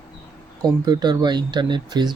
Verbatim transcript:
computer বা internet, Facebook